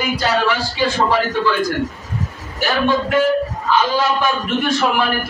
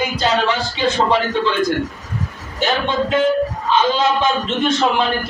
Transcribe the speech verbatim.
এই চার মাসকে সম্মানিত করেছেন। এর মধ্যে আল্লাহ পাক যদি সম্মানিত